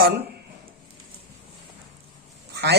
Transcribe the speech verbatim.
five